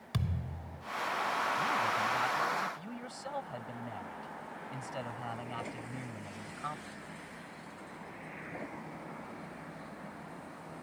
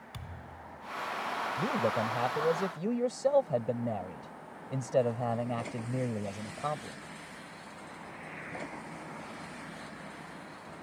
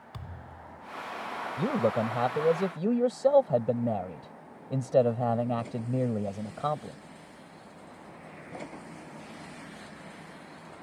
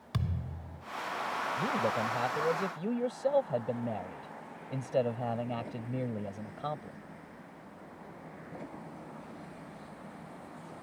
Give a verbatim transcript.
You look unhappy as if you yourself had been married, instead of having acted merely as an accomplice.